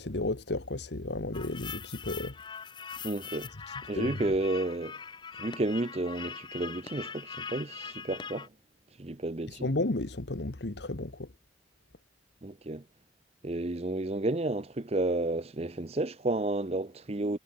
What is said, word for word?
c'est des roadsters, quoi. C'est vraiment les, les équipes. Euh, Ok. les équipes J'ai vu euh, que j'ai vu qu'M huit on équipe Call of Duty, mais je crois qu'ils sont pas super forts, si je dis pas de Ils sont bêtises. bons, mais ils sont pas non plus très bons, quoi. Ok. Et ils ont ils ont gagné un truc là, c'est les F N C, je crois, hein, de leur trio